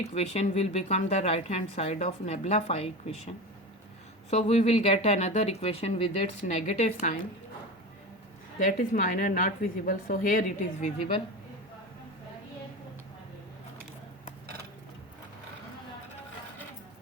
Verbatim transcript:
equation will become the right hand side of nebula phi equation. So we will get another equation with its negative sign. That is minor, not visible. So here it is visible.